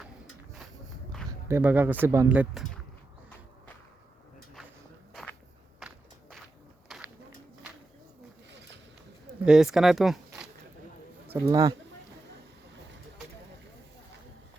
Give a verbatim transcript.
ते बघा कसे बांधलेत. येस का नाही तू? चल ना.